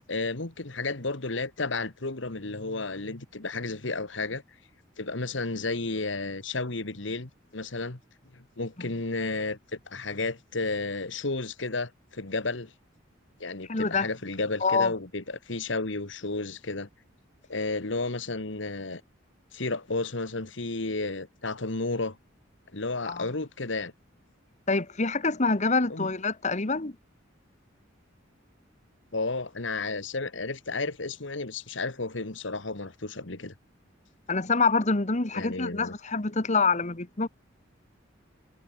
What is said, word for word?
آه، ممكن حاجات برضو اللي هي تبع البروجرام اللي هو اللي انت بتبقى حاجزة فيه او حاجة، تبقى مثلا زي آه، شوي بالليل مثلا. ممكن آه، بتبقى حاجات آه، شوز كده في الجبل، يعني حلو بتبقى ده. حاجة في الجبل كده اه. وبيبقى فيه شوي وشوز كده. آه، اللي هو مثلا آه، في رقاصة مثلا، في آه، بتاع تنورة، اللي هو اه. عروض كده يعني. طيب في حاجة اسمها جبل الطويلات تقريبا. اه انا سامع، عرفت عارف اسمه يعني، بس مش عارف هو فين بصراحة، وما رحتوش قبل كده. انا سامعة برضو ان من ضمن الحاجات اللي يعني الناس بتحب تطلع لما بيكونوا